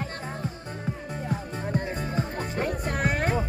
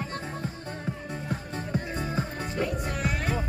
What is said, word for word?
Hi, sir.